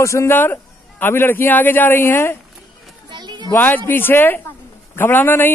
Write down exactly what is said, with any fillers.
सुंदर। अभी लड़कियां आगे जा रही हैं, बॉयज पीछे। घबराना नहीं।